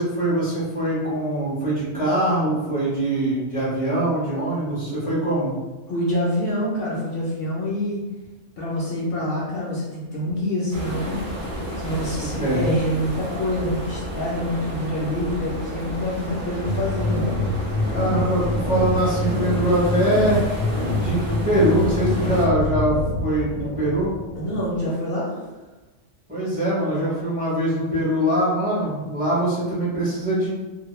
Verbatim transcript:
foi você foi com foi de carro, foi de de avião, de ônibus, você foi como? Fui de avião, cara, fui de avião e pra você ir pra lá, cara, você tem que ter um guia, assim. Senão você se perde, é muita coisa, estrada, muito livre, você não pode muita coisa pra fazer, né? Caramba, falando assim, lembrou até de Peru, não sei se tu já, já foi no Peru. Não, já foi lá? Pois é, mano, eu já fui uma vez no Peru lá, mano, lá você também precisa de